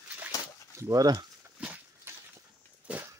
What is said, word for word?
Bora.